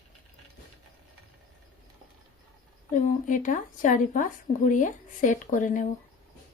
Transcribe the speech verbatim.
এবং এটা চারিপাশ ঘুরিয়ে সেট করে নেব।